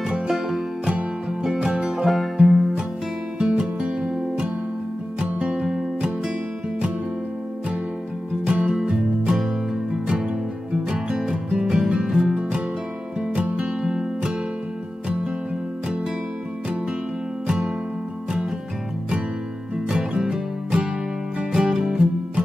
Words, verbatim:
(no speech)